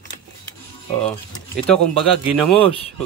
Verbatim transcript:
Oh, ito kumbaga ginamos.